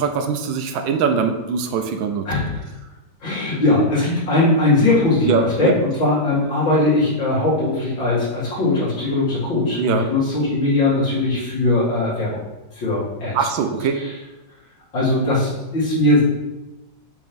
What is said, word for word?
Was müsste sich verändern, damit du es häufiger nutzt? Ja, es gibt einen, einen sehr positiven Aspekt, und zwar ähm, arbeite ich äh, hauptberuflich als, als Coach, als psychologischer Coach. Ja. Ich nutze Social Media natürlich für äh, Werbung, für Ads. Ach so, okay. Also das ist mir